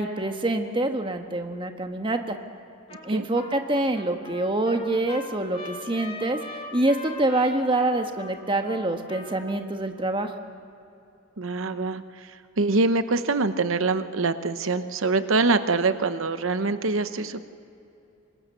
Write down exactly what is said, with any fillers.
el presente durante una caminata. Ok. Enfócate en lo que oyes o lo que sientes y esto te va a ayudar a desconectar de los pensamientos del trabajo. Va, va. Oye, me cuesta mantener la, la atención, sobre todo en la tarde cuando realmente ya estoy